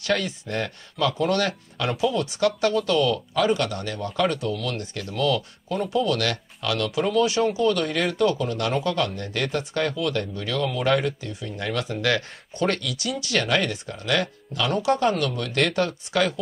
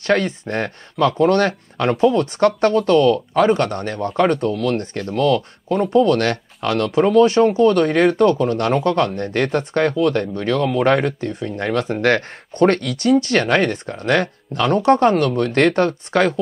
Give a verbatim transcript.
ちゃいいっすね。まあこのね、あの、ポボ使ったことある方はね、わかると思うんですけども、このポボね、あの、プロモーションコードを入れると、このなのかかんね、データ使い放題無料がもらえるっていう風になりますんで、これいちにちじゃないですからね。なのかかんのデータ使い放題